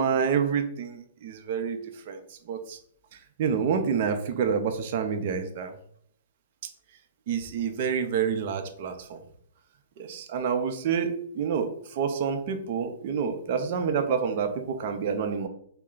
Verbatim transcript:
uh, everything is very different. But you know, one thing I figured out about social media is that it's a very, very large platform. Yes, and I would say, you know, for some people, you know, there are social media platforms that people can be anonymous.